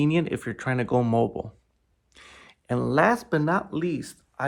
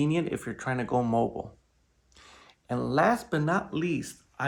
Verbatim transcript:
If you're trying to go mobile. And last but not least,